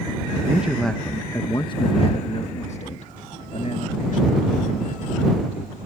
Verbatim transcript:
Major Latham had once been a man of note in the state, a man of